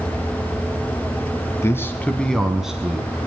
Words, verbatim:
This, to be honestly,